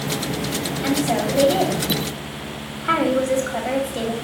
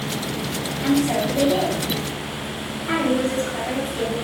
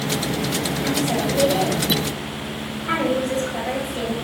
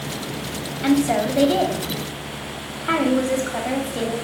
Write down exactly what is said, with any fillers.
And so they did. Harry was as clever as David